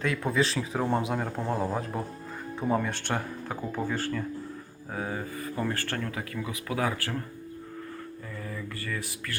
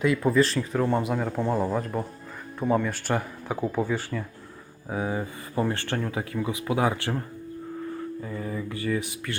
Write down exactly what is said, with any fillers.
tej powierzchni, którą mam zamiar pomalować, bo tu mam jeszcze taką powierzchnię w pomieszczeniu takim gospodarczym, gdzie jest spiżarnia.